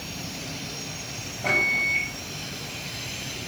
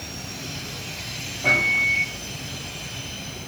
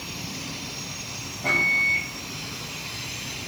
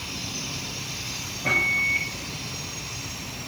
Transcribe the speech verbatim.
(no speech)